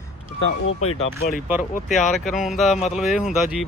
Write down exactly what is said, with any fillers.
ਤਾਂ ਉਹ ਭਾਈ ਡੱਬ ਵਾਲੀ, ਪਰ ਉਹ ਤਿਆਰ ਕਰਾਉਣ ਦਾ ਮਤਲਬ ਇਹ ਹੁੰਦਾ ਜੀ